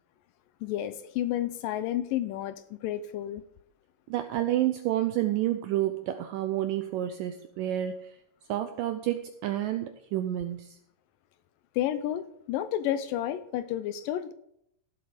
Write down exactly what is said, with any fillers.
Yes, humans silently nod, grateful. The alliance forms a new group, the Harmony Forces, where soft objects and humans. Their goal? Not to destroy, but to restore.